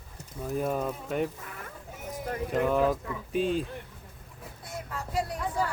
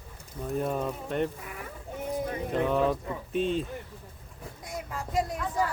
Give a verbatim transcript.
Maya, Pep, Chào Kitty.